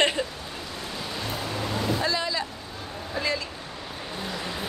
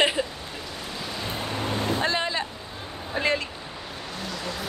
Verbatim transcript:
Hola, hola. Oli, oli.